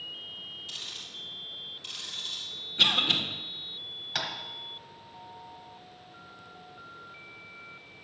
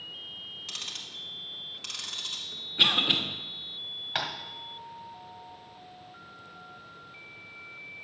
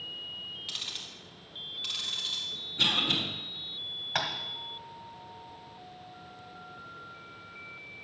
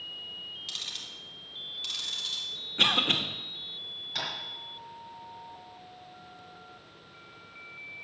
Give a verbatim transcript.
(no speech)